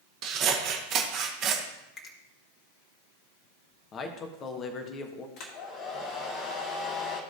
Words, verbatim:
I took the liberty of...